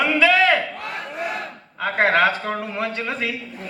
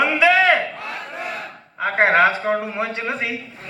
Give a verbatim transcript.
આ કઈ રાજકારણ નું મંચ નથી.